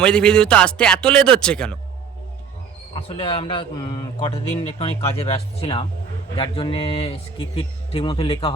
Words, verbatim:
ভিডিওতে আসতে এত লেট হচ্ছে কেন? আসলে আমরা কটা দিন একটু অনেক কাজে ব্যস্ত ছিলাম, যার জন্যে স্ক্রিপ্ট ঠিক মতো লেখা